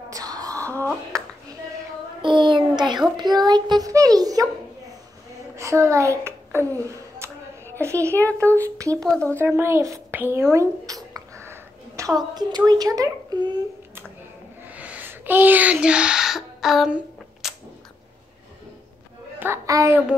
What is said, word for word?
talk. And I hope you like this video. So like, um, if you hear those people, those are my parents talking to each other. Mm. And, uh, um, but I